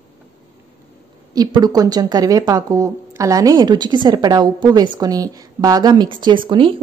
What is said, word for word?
ఇప్పుడు కొంచెం కరివేపాకు అలానే రుచికి సరిపడా ఉప్పు వేసుకొని బాగా మిక్స్ చేసుకుని